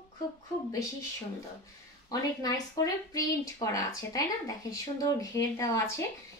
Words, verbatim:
খুব খুব বেশি সুন্দর, অনেক নাইস করে প্রিন্ট করা আছে, তাই না? দেখেন সুন্দর ঘের দেওয়া আছে,